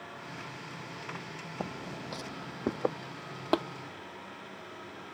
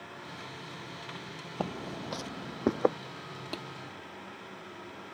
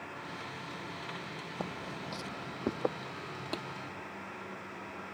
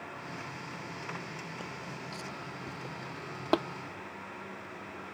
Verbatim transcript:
(no speech)